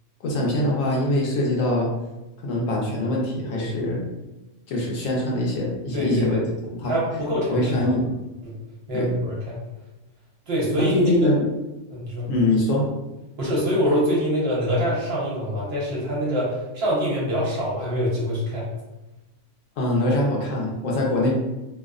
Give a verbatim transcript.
国产片的话，因为涉及到可能版权的问题，还是就是宣传的一些一些一些问题，可能它它不够不会上映。成立嘛，嗯，没有对，很多人看。对，所那以那个，最近的，嗯，你说。嗯，你说，不是，所以我说最近那个哪吒上映了嘛，但是他那个上的电影院比较少，我还没有机会去看。嗯，哪吒我看了，我在国内